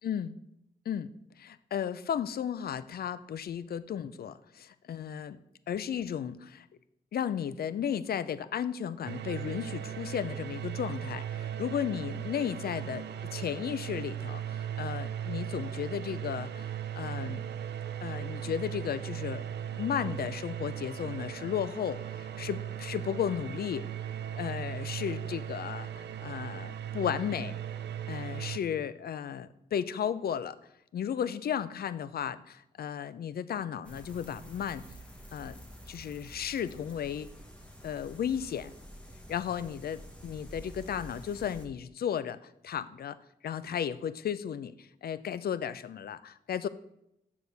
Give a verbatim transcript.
嗯嗯，呃，放松哈，它不是一个动作，呃，而是一种让你的内在的一个安全感被允许出现的这么一个状态。如果你内在的潜意识里头，呃，你总觉得这个，呃呃，你觉得这个就是慢的生活节奏呢是落后，是是不够努力，呃，是这个呃不完美，呃，是呃被超过了。你如果是这样看的话，呃，你的大脑呢就会把慢，呃，就是视同为呃危险，然后你的你的这个大脑，就算你是坐着躺着，然后它也会催促你，哎，该做点儿什么了，该做。